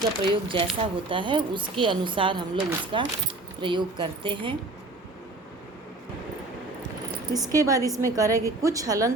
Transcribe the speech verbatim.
का प्रयोग जैसा होता है उसके अनुसार हम लोग उसका प्रयोग करते हैं। इसके बाद इसमें करें कि कुछ हलन